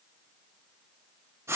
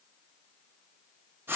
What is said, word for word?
(no speech)